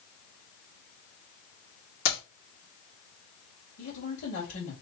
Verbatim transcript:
You had learned enough to know.